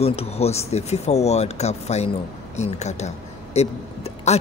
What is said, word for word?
going to host the FIFA World Cup final in Qatar. A